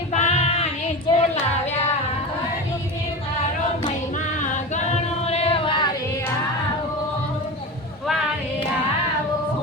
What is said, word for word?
પાણી બોલાવ્યા હરીને તારો મહિમા ગણો રે વારે આવો વારે આવો